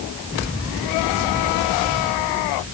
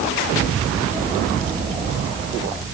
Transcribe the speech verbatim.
(no speech)